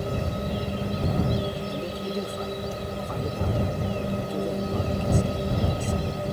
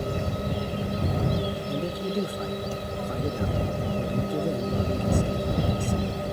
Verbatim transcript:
And if you do fight, fight it out. Don't make your very body stay.